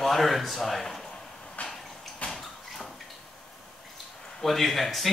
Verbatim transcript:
water inside. What do you think?